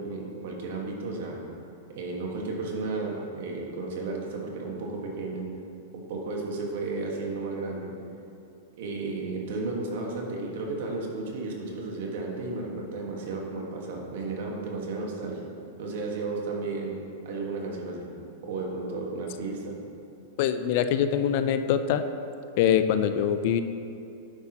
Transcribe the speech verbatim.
en cualquier ámbito, o sea, eh, no cualquier persona eh, conocía al artista porque era un poco pequeño, un poco después se fue haciendo más grande. Eh, entonces me gusta bastante y creo que todavía lo escucho y escucho los sencillos de antes y me recuerda demasiado como al pasado, me genera demasiada nostalgia. No sé si a vos también hay alguna canción así, o de pronto algún artista. Pues mira que yo tengo una anécdota, que cuando yo viví